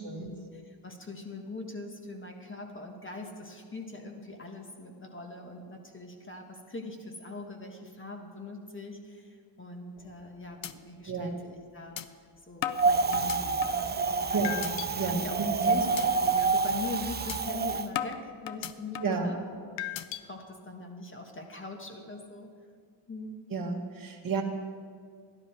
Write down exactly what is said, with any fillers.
stimmt. Was tue ich mir Gutes für meinen Körper und Geist? Das spielt ja irgendwie alles mit 'ne Rolle und natürlich klar, was kriege ich fürs Auge? Welche Farben benutze ich? Und, äh, ja, wie wie Ja. gestalte ich da so mein Innenleben? Ja, Tatsächlich kann ich ja. auch nicht Handy also, bei mir liegt das Handy immer weg, wenn ich gemütlich Ja. habe. Ich brauche das dann ja nicht auf der Couch oder so. Mhm. Ja. Ja.